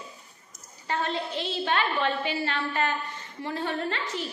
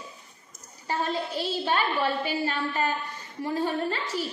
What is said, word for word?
তাহলে এইবার গল্পের নামটা মনে হলো না? ঠিক